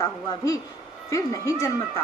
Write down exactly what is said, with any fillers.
हुआ भी फिर नहीं जन्मता।